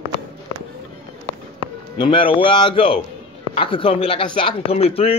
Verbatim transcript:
No matter where I go, I could come here, like I said, I can come here three